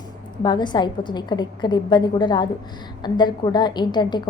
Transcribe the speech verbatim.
బాగా సాగిపోతుంది. ఇక్కడ ఎక్కడ ఇబ్బంది కూడా రాదు. అందరు కూడా ఏంటంటే